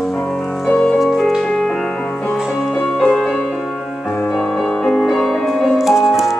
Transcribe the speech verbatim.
(no speech)